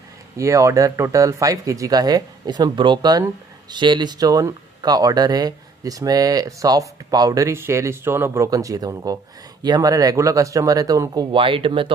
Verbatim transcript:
ये order total five KG का है। इसमें ब्रोकन शेल स्टोन का ऑर्डर है, जिसमें सॉफ्ट पाउडरी शेल स्टोन और ब्रोकन चाहिए थे उनको। ये हमारे रेगुलर कस्टमर है तो उनको वाइट में तो